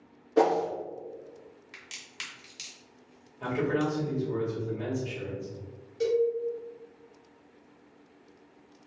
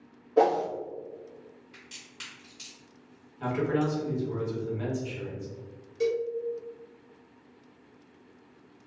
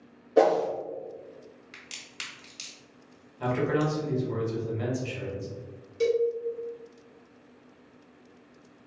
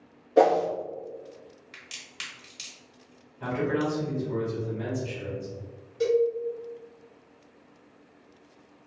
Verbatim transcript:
After pronouncing these words with immense assurance,